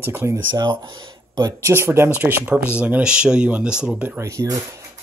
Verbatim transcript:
to clean this out. But just for demonstration purposes, I'm going to show you on this little bit right here